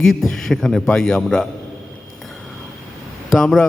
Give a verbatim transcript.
গীত সেখানে পাই আমরা। তা আমরা